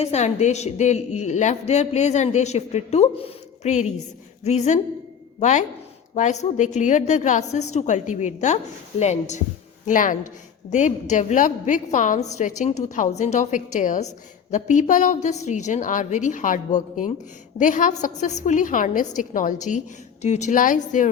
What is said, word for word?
and they sh they left their place and they shifted to prairies. Reason why? Why so? They cleared the grasses to cultivate the land. Land. They developed big farms stretching to thousands of hectares. The people of this region are very hardworking. They have successfully harnessed technology to utilize their